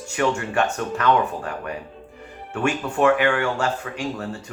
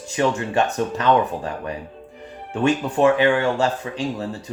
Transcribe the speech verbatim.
children got so powerful that way. The week before Ariel left for England, the two